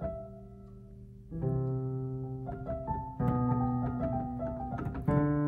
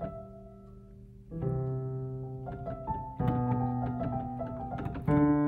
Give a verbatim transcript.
(no speech)